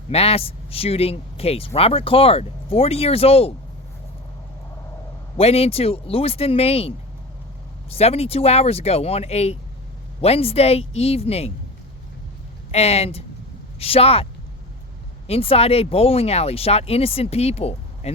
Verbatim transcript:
mass shooting case. Robert Card, forty years old, went into Lewiston, Maine, seventy-two hours ago on a Wednesday evening and shot inside a bowling alley, shot innocent people.